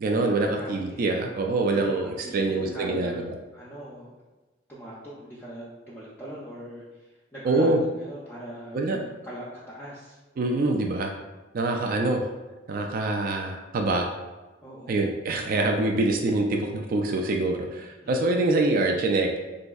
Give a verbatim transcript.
Gano'n, walang activity, ah, oo, walang strenuous na ginagawa. ano, tumatog, hindi ka tumalon-talon or Oo. nag-run gano'n para Wala. kala kataas. Mm, 'di ba? Nakakaano, nakakakaba. Oo. Ayun, kaya bumibilis din yung tibok ng puso siguro. Tapos Mm. pagdating sa E-R tsinek